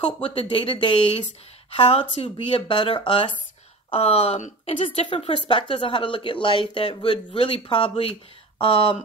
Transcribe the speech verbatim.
cope with the day-to-days, how to be a better us, um, and just different perspectives on how to look at life that would really probably um,